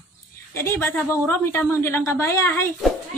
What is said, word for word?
Jadi bata bang uro minta mang dilang kabaya hay.